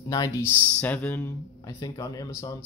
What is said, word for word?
ninety-seven, I think, on Amazon.